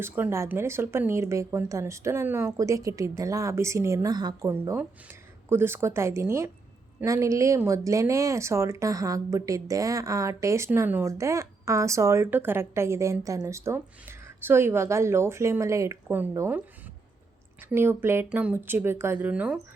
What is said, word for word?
ಕುದಿಸ್ಕೊಂಡಾದಮೇಲೆ ಸ್ವಲ್ಪ ನೀರು ಬೇಕು ಅಂತ ಅನ್ನಿಸ್ತು. ನಾನು ಕುದಿಯೋಕೆ ಇಟ್ಟಿದ್ನಲ್ಲ ಆ ಬಿಸಿ ನೀರನ್ನ ಹಾಕ್ಕೊಂಡು ಕುದಿಸ್ಕೊತಾ ಇದ್ದೀನಿ. ನಾನಿಲ್ಲಿ ಮೊದಲೇ ಸಾಲ್ಟನ್ನ ಹಾಕ್ಬಿಟ್ಟಿದ್ದೆ, ಆ ಟೇಸ್ಟ್ನ ನೋಡಿದೆ, ಆ ಸಾಲ್ಟು ಕರೆಕ್ಟಾಗಿದೆ ಅಂತ ಅನ್ನಿಸ್ತು. ಸೊ ಇವಾಗ ಲೋ ಫ್ಲೇಮಲ್ಲೇ ಇಟ್ಕೊಂಡು ನೀವು ಪ್ಲೇಟ್ನ ಮುಚ್ಚಿಬೇಕಾದ್ರೂ